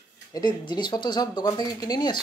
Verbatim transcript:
এটি জিনিসপত্র সব দোকান থেকে কিনে নিয়ে আসছো?